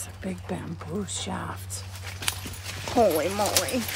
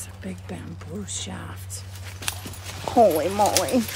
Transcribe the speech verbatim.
It's a big bamboo shaft. Holy moly.